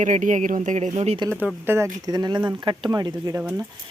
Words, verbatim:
ರೆಡಿಯಾಗಿರುವಂಥ ಗಿಡ ನೋಡಿ. ಇದೆಲ್ಲ ದೊಡ್ಡದಾಗಿತ್ತು, ಇದನ್ನೆಲ್ಲ ನಾನು ಕಟ್ ಮಾಡಿದ್ದು ಗಿಡವನ್ನು.